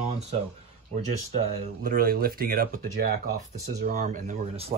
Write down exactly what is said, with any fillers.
on. So we're just uh, literally lifting it up with the jack off the scissor arm, and then we're gonna slide